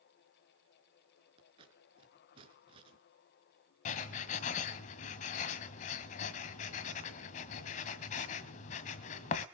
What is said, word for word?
(no speech)